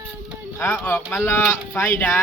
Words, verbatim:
เอาออกมาเลาะไฟดับ